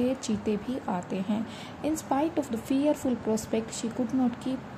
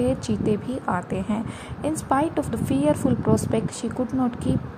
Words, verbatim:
चीते भी आते हैं। In spite of the fearful prospect, she could not keep